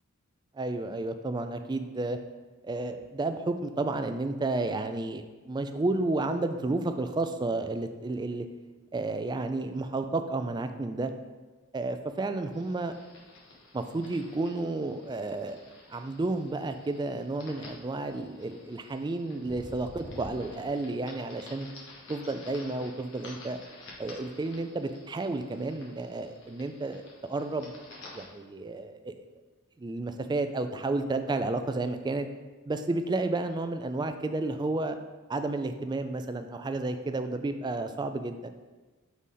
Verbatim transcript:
أيوه، أيوه طبعًا أكيد آآ، ده بحكم طبعًا إن أنت يعني مشغول وعندك ظروفك الخاصة اللي ت ال اللي آآ، يعني محاوطاك أو مانعاك من ده، آآ، ففعلًا هُم مفروض يكونوا آآ، عندهم بقى كده نوع من أنواع ال ال الحنين لصداقتكم على الأقل يعني علشان تفضل دايمة وتفضل أنت آآ، قُلت لي إن أنت بتحاول كمان آآ، إن أنت تقرّب يعني آآ، المسافات أو تحاول ترجّع العلاقة زي ما كانت، بس بتلاقي بقى نوع من أنواع كده اللي هو عدم الاهتمام مثلًا أو حاجة زي كده وده بيبقى صعب جدًا.